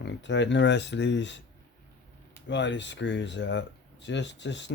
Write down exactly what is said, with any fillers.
I'm tightening the rest of these body screws out just to